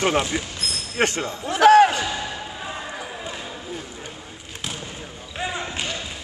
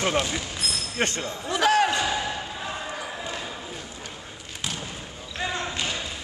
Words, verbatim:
Co nam? Jeszcze raz.